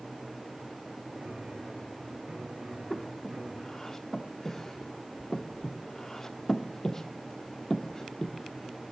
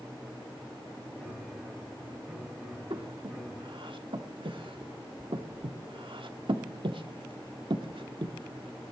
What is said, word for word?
(no speech)